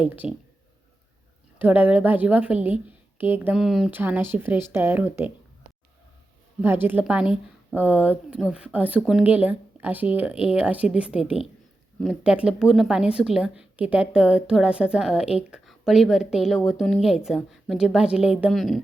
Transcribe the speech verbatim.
घ्यायची. थोडा वेळ भाजी वाफवली की एकदम छान अशी फ्रेश तयार होते. भाजीतलं पाणी सुकून गेलं अशी ए अशी दिसते ती. मग त्यातलं पूर्ण पाणी सुकलं की त्यात थोडासा एक पळीभर तेल ओतून घ्यायचं, म्हणजे भाजीला एकदम